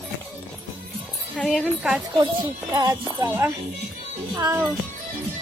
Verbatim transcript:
আমি এখন কাজ করছি, কাজ বাবা। আও